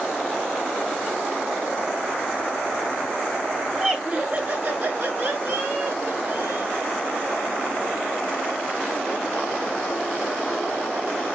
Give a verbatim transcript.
(no speech)